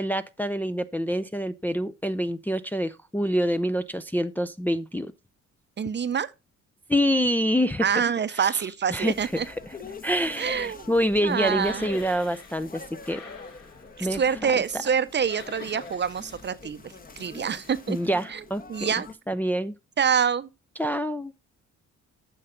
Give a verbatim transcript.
el Acta de la Independencia del Perú el veintiocho de julio de mil ochocientos veintiuno. ¿En Lima? Sí. Ah, es fácil, fácil. Muy bien, Yari, me has Ah, ayudado bastante, así que me suerte, falta. suerte y otro día jugamos otra tri- trivia. Ya, ok, Ya, está bien. chao. Chao.